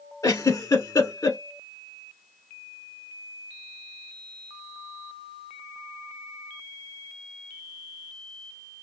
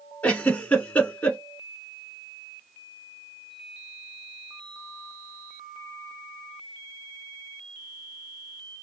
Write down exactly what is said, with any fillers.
(no speech)